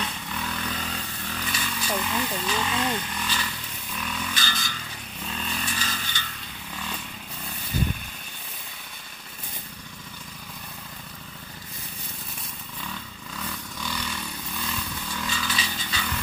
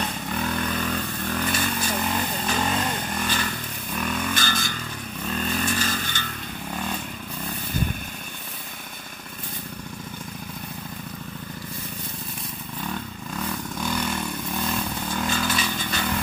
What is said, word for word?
Cầu không tự nhiên thôi.